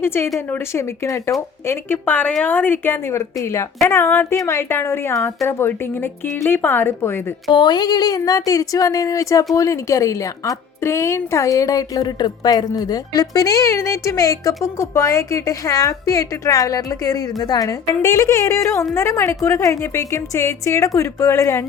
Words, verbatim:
ചെയ്ത് എന്നോട് ക്ഷമിക്കണം കേട്ടോ. എനിക്ക് പറയാതിരിക്കാൻ നിവൃത്തിയില്ല. ഞാൻ ആദ്യമായിട്ടാണ് ഒരു യാത്ര പോയിട്ട് ഇങ്ങനെ കിളി പാറിപ്പോയത്. പോയ കിളി എന്നാ തിരിച്ചു വന്നതെന്ന് വെച്ചാൽ പോലും എനിക്കറിയില്ല. അത്രയും ടയേർഡ് ആയിട്ടുള്ള ഒരു ട്രിപ്പായിരുന്നു ഇത്. വെളുപ്പിനെ എഴുന്നേറ്റ് മേക്കപ്പും കുപ്പായൊക്കെ ഇട്ട് ഹാപ്പി ആയിട്ട് ട്രാവലറിൽ കയറി ഇരുന്നതാണ്. വണ്ടിയിൽ കയറി ഒരു ഒന്നര മണിക്കൂർ കഴിഞ്ഞപ്പോഴേക്കും ചേച്ചിയുടെ കുരുപ്പുകൾ രണ്ട്